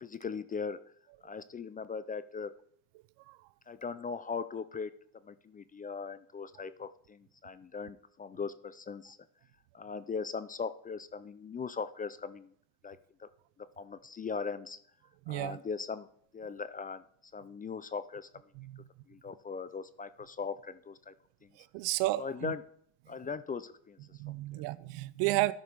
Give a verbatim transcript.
physically there. I still remember that. Uh, I don't know how to operate the multimedia and those type of things. I learned from those persons. Uh, there are some softwares coming, new softwares coming, like in the, the form of C R Ms. Uh, Yeah. there are some there are uh, some new softwares coming into the field of uh, those Microsoft and those type of things. So I So learned I learned those experiences from there. yeah, do you have